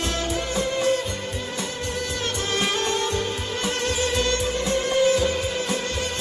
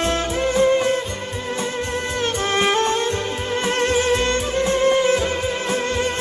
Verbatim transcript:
(no speech)